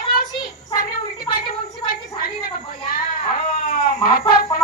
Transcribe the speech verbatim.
सगळ्या उलटी पालटी म्युन्सिपाल्टी झाली ना का बया.